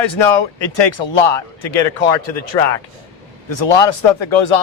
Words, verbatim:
You guys know it takes a lot to get a car to the track. There's a lot of stuff that goes on.